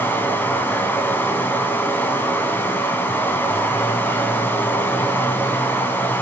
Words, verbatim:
(no speech)